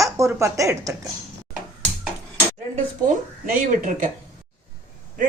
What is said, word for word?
ஒரு பத்தை எடுத்துருக்கேன். ரெண்டு ஸ்பூன் நெய் விட்டுருக்கேன்.